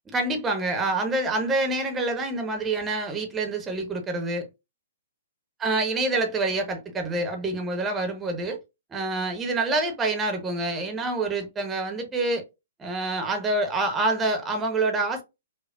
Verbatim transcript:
கண்டிப்பாங்க. அ அந்த அந்த நேரங்கள்ல தான் இந்த மாதிரியான வீட்ல இருந்து சொல்லிக் குடுக்கறது, அ இணையதளத்து வழியா கத்துக்கிறது அப்படிங்கும்போதெல்லாம் வரும்போது, அ இது நல்லாவே பயனா இருக்குங்க. ஏன்னா ஒருத்தங்க வந்துட்டு அ அத அ அத அவங்களோட ஆஸ்